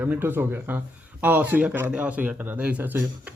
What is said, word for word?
मिंटू सो गया। हाँ आ सुइया करा दे, आ सुइया करा दे, ऐसा सुइया